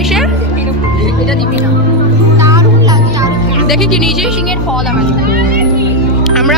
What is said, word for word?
এটা দিবি না, দারুণ লাগে। আর দেখি কি নিয়েছিস? সিংহের ফল আমাদের আমরা